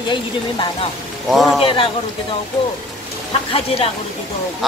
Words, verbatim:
얘 이름이 많아. 모르게라고 그러기도 하고 박하지라고 그러기도 하고.